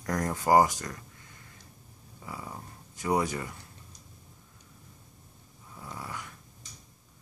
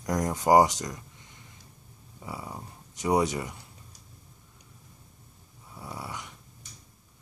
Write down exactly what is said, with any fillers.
Arian Foster, um, Georgia. Uh,